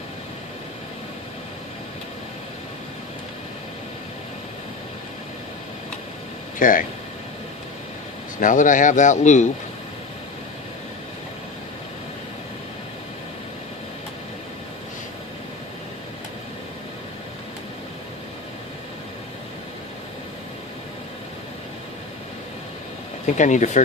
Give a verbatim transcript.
Okay, so now that I have that loop, I think I need to figure